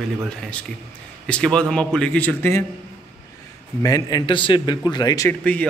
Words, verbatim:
Available है इसकी। इसके बाद हम आपको लेके चलते हैं मेन एंट्रेंस से बिल्कुल राइट साइड पे ये